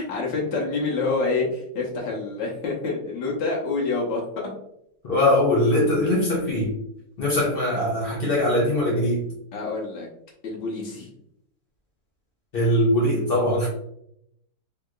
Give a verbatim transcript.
عارف انت الميم اللي هو ايه، يفتح ال- النوتة قول يابا. واقول اللي انت اللي نفسك فيه. نفسك ما احكي لك على قديم ولا جديد؟ اقول لك البوليسي. البوليق طبعا.